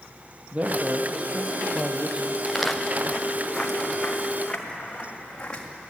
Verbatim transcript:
Therefore, Christ established